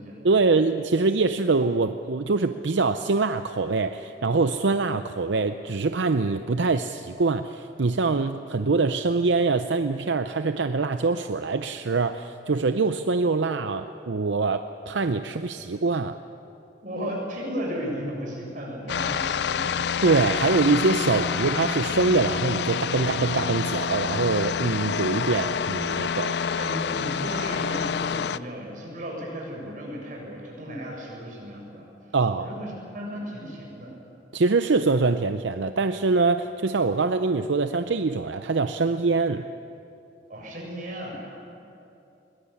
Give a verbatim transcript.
对，其实夜市的我我就是比较辛辣口味，然后酸辣口味，只是怕你不太习惯。你像很多的生腌呀、三鱼片儿，它是蘸着辣椒水来吃，就是又酸又辣，我怕你吃不习惯。我听着就已经很不习惯了，你还说。对，还有一些小鱼它是生的，然后你就嘎嘣嘎嘣嘎嘣嚼，然后嗯有一点嗯那个。你你说这个我就有一个资料，你知不知道最开始我认为泰国就东南亚的食物是什么样子的？我认为啊，是酸酸甜甜的。其实是酸酸甜甜的，但是呢，就像我刚才跟你说的，像这一种呀，它叫生腌。哦，生腌啊。